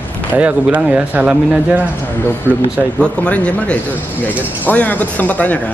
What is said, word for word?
Saya aku bilang ya salamin aja lah, nggak belum bisa ikut. Oh, kemarin Jamal kayak itu nggak ikut. Oh yang aku sempat tanya kan.